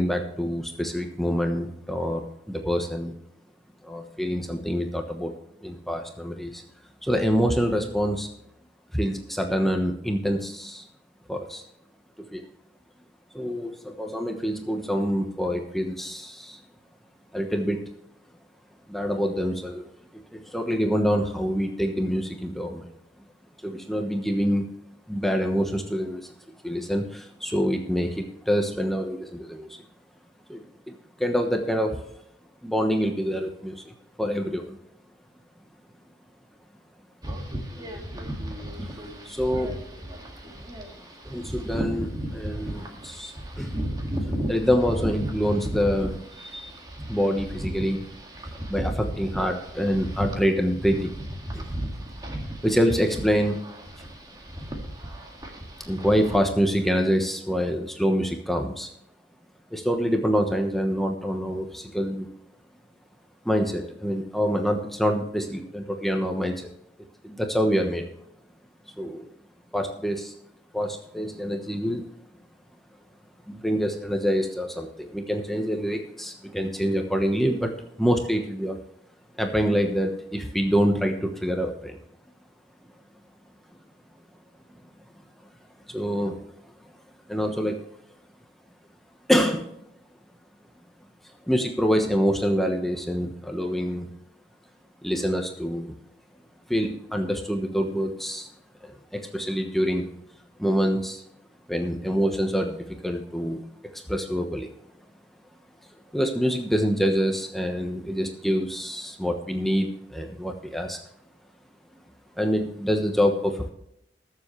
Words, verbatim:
back to specific moment or the person or feeling something we thought about in past memories. So the emotional response feels sudden and intense for us to feel. So so for some it feels good, some for it feels a little bit bad about themselves. It, it's totally depend on how we take the music into our mind. So we should not be giving bad emotions to the music which we listen. So it may hit us whenever we listen to the music. So it, it kind of that kind of bonding will be there with music for everyone. So in Sudan and the rhythm also influence the body physically by affecting heart and heart rate and breathing, which helps explain why fast music energizes while slow music calms. It's totally depend on science and not on our physical mindset. I mean, our mi- not it's not basically totally on our mindset. It, it, that's how we are made. So fast paced, fast paced energy will bring us energized or something. We can change the lyrics, we can change accordingly, but mostly it will be happening like that if we don't try to trigger our brain. So and also like music provides emotional validation, allowing listeners to feel understood without words, especially during moments when emotions are difficult to express verbally. Because music doesn't judge us and it just gives what we need and what we ask, and it does the job perfect.